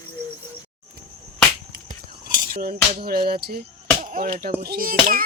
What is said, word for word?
ফোড়নটা ধরে গেছে, কড়াটা বসিয়ে দিলাম।